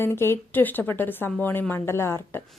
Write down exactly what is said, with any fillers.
എനിക്ക് ഏറ്റവും ഇഷ്ടപ്പെട്ട ഒരു സംഭവമാണ് ഈ മണ്ഡല ആർട്ട്.